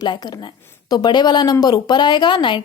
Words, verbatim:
Multiply करना है। तो बड़े वाला नंबर ऊपर आएगा,